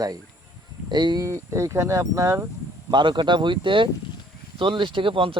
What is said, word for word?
তাই এই এইখানে আপনার বারো কাঠা ভুঁইতে চল্লিশ থেকে পঞ্চাশ